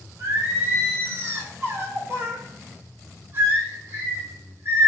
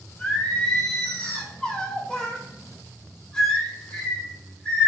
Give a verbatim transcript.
(no speech)